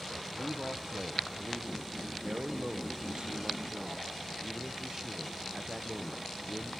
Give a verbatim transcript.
Leave off playing, leave very low if you feel like drawing, even if you're sure, at that moment, you're